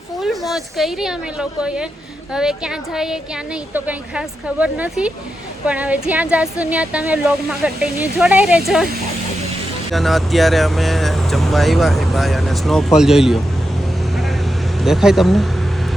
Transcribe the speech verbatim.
ફૂલ મોજ કરી અમે લોકોએ. હવે ક્યાં જઈએ ક્યાં નહીં તો કંઈ ખાસ ખબર નથી, પણ હવે જ્યાં જાશું ત્યાં તમે વ્લોગમાં કન્ટિન્યુ જોડાઈ રહેજો. અત્યારે અમે જમવા આવ્યા છે ભાઈ, અને સ્નોફોલ જોઈ લ્યો, દેખાય તમને?